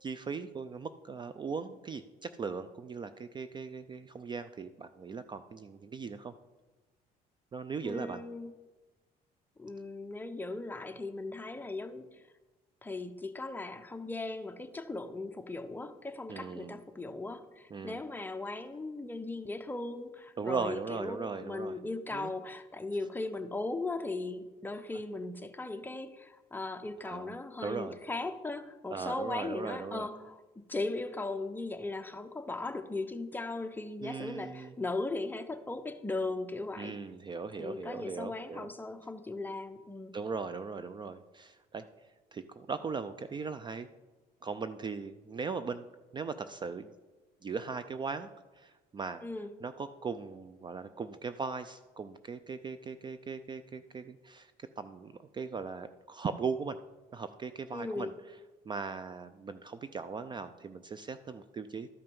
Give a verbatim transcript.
Chi phí của ng mức, ơ, uống, cái gì, chất lượng cũng như là cái cái cái cái cái không gian thì bạn nghĩ là còn cái những những cái gì nữa không? Nó nếu giữ lại bạn. Ừm. Ừm, nếu giữ lại thì mình thấy là giống thì chỉ có là không gian và cái chất lượng phục vụ á, cái phong cách người ta Ừm. phục vụ á. Nếu Ừm. mà quán nhân viên dễ thương, Đúng rồi, rồi, đúng rồi, đúng kiểu, rồi, đúng rồi. mình yêu Ừm. cầu tại nhiều khi mình uống á thì đôi khi mình sẽ có những cái, ờ, yêu cầu Ờ, nó đúng hơi rồi. khác á. Một Ờ, số đúng rồi, quán thì đúng rồi, nói: đúng rồi. "Ờ, chị mà yêu cầu như vậy là hổng có bỏ được nhiều trân châu." Khi giả sử là Ừm. nữ thì hay thích uống ít đường, kiểu vậy, Ừm, hiểu, hiểu, thì có hiểu, nhiều số hiểu, quán không hiểu. xô không chịu làm. Ừm. Đúng rồi, đúng rồi, đúng rồi. Đấy, thì cũng đó cũng là một cái ý rất là hay. Còn mình thì nếu mà bên nếu mà thật sự giữa hai cái quán mà Ừm. nó có cùng, gọi là, cùng cái vibe, cùng cái cái cái cái cái cái cái cái cái cái cái tầm cái, gọi là, hợp gu của mình, nó hợp cái cái vibe của mình, Ừm. mà mình không biết chọn quán nào thì mình sẽ xét tới một tiêu chí.